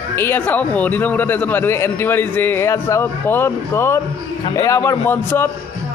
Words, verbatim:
এয়া চাওক বহুদিনৰ মূৰত এজন মানুহে এণ্ট্ৰি মাৰিছে এয়া চাওক কোন কোন এয়া আমাৰ মঞ্চত